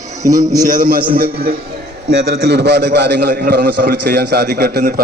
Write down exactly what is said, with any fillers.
ഇനിയും ഷിയാദ് മാഷിന്റെ നേതൃത്വത്തിൽ ഒരുപാട് കാര്യങ്ങൾ ഈ പറഞ്ഞ സ്കൂളിൽ ചെയ്യാൻ സാധിക്കട്ടെ എന്ന്